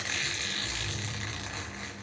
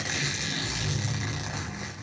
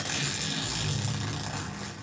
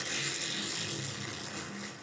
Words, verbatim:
(no speech)